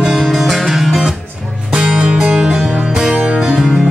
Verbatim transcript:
(no speech)